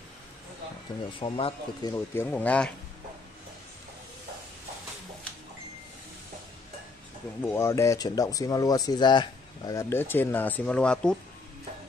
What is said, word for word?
thương hiệu Format cực kỳ nổi tiếng của Nga. Sử dụng bộ đè chuyển động Shimano Shiza và gạt đĩa trên là Shimano Atut.